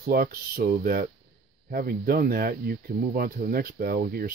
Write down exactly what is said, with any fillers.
flux so that having done that, you can move on to the next battle and get your